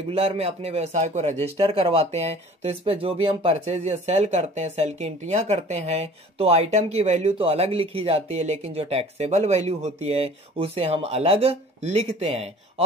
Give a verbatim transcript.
Regular में अपने व्यवसाय को रजिस्टर करवाते हैं तो इस पे जो भी हम परचेज या सेल करते हैं, सेल की एंट्रियां करते हैं तो आइटम की वैल्यू तो अलग लिखी जाती है, लेकिन जो टैक्सेबल वैल्यू होती है उसे हम अलग लिखते हैं।